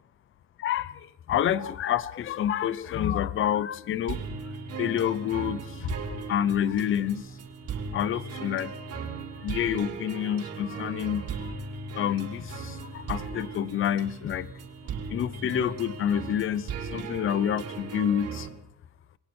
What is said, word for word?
I would like to ask you some questions about, you know, failure, growth, and resilience. I'd love to like hear your opinions concerning um this aspect of life, like you know, failure, growth, and resilience is something that we have to deal with